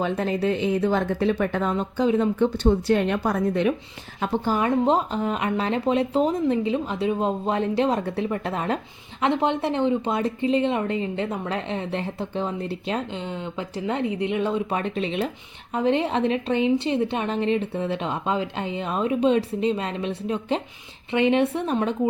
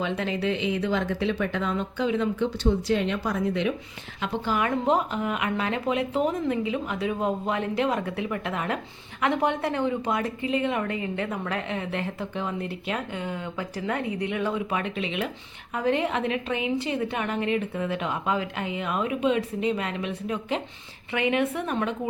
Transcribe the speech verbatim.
അതുപോലെ തന്നെ ഇത് ഏത് വർഗ്ഗത്തിൽ പെട്ടതാണെന്നൊക്കെ അവർ നമുക്ക് ചോദിച്ചു കഴിഞ്ഞാൽ പറഞ്ഞു തരും. അപ്പോൾ കാണുമ്പോൾ അണ്ണാനെ പോലെ തോന്നുന്നെങ്കിലും അതൊരു വവ്വാലിൻ്റെ വർഗ്ഗത്തിൽ പെട്ടതാണ്. അതുപോലെ തന്നെ ഒരുപാട് കിളികൾ അവിടെയുണ്ട്, നമ്മുടെ ദേഹത്തൊക്കെ വന്നിരിക്കാൻ പറ്റുന്ന രീതിയിലുള്ള ഒരുപാട് കിളികൾ. അവർ അതിനെ ട്രെയിൻ ചെയ്തിട്ടാണ് അങ്ങനെ എടുക്കുന്നത് കേട്ടോ. അപ്പോൾ അവർ ആ ഒരു ബേർഡ്സിൻ്റെയും ആനിമൽസിൻ്റെയും ഒക്കെ ട്രെയിനേഴ്സ് നമ്മുടെ